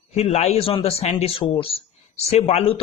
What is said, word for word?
He lies on the sandy shores. से बालू